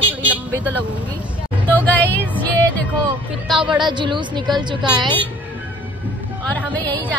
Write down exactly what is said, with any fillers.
थोड़ी लंबी तो लगूंगी। तो गाइज ये देखो कितना बड़ा जुलूस निकल चुका है और हमें यही